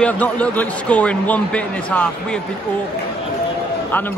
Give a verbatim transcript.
We have not looked like scoring one bit in this half. We have been awful. And